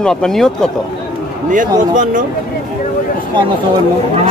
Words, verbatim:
আপনার নিয়ত কত? নিয়ত পঁচপান্ন।